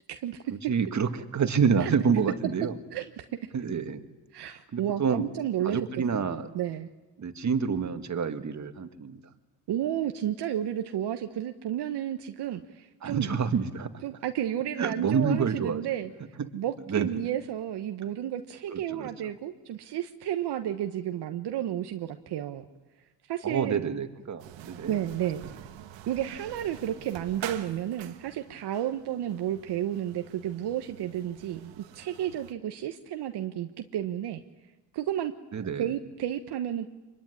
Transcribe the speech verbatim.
굳이 그렇게까지는 안 해 본 것 같은데요. 네. 네. 근데 우와 보통 깜짝 놀라셨겠어요. 가족들이나 네. 네 지인들 오면 제가 요리를 하는 편입니다. 오 진짜 요리를 좋아하시 그래서 보면은 지금 안 좀 좋아합니다. 좀 아 이렇게 요리를 안 먹는 걸 좋아하죠. 좋아하시는데 먹기 네네. 위해서 이 모든 걸 그렇죠, 그렇죠. 체계화되고 좀 시스템화되게 지금 만들어 놓으신 것 같아요. 어 사실 네네네. 그러니까 네네. 네 네. 말씀하세요. 요게 하나를 그렇게 만들어 놓으면은 사실 다음번에 뭘 배우는데 그게 무엇이 되든지 이 체계적이고 시스템화된 게 있기 때문에 그것만 네네. 대입 대입하면은